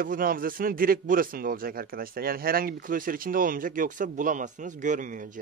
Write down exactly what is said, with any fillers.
Bu hafızasının direkt burasında olacak arkadaşlar. Yani herhangi bir klasör içinde olmayacak, yoksa bulamazsınız, görmüyor cihaz.